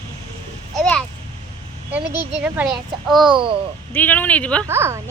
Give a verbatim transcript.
ଏବେ ଆସ ତମେ ଦି ଜଣ ପଳେଇ ଆସ ଓ ଦି ଜଣକୁ ନେଇ ଯିବ ହଁ।